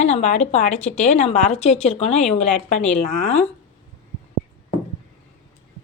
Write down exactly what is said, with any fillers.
நம்ம அடுப்பு அடைச்சிட்டு நம்ம அரைச்சி வச்சுருக்கோம்ல இவங்களை ஆட் பண்ணிடலாம்.